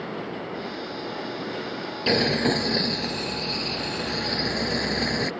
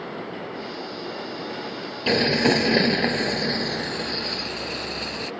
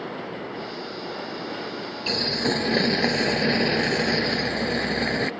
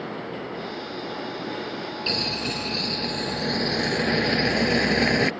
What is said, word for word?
(no speech)